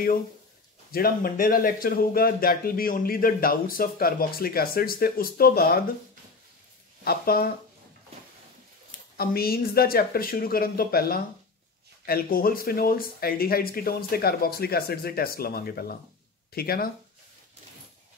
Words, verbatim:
ਜਿਹੜਾ ਮੰਡੇ ਦਾ ਲੈਕਚਰ ਹੋਊਗਾ that will be only the doubts of carboxylic acids ਤੇ ਉਸ ਤੋਂ ਬਾਅਦ ਆਪਾਂ amines ਦਾ ਚੈਪਟਰ ਸ਼ੁਰੂ ਕਰਨ ਤੋਂ ਪਹਿਲਾਂ alcohols, phenols, aldehydes, ketones ਤੇ carboxylic acids ਦੇ ਟੈਸਟ ਲਵਾਂਗੇ ਪਹਿਲਾਂ, ਠੀਕ ਹੈ ਨਾ।